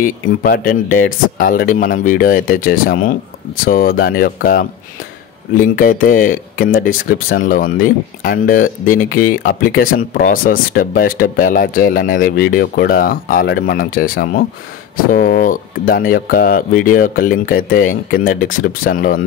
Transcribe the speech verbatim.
Important dates already మనం video అయితే చేసాము. సో దాని యొక్క లింక్ అయితే కింద డిస్క్రిప్షన్లో ఉంది. అండ్ దీనికి application process step by step ఎలా చేయాలనేది వీడియో కూడా ఆల్రెడీ మనం చేసాము. సో దాని యొక్క వీడియో యొక్క లింక్ అయితే కింద డిస్క్రిప్షన్లో ఉంది.